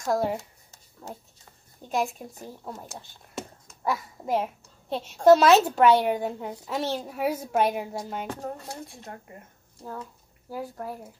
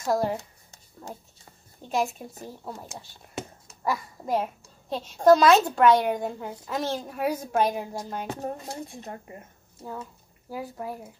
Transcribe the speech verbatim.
color. Like you guys can see. Oh my gosh. Ah, there. Okay, but mine's brighter than hers. I mean, hers is brighter than mine. No, mine's darker. No, yours is brighter.